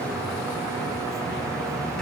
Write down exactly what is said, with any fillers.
(no speech)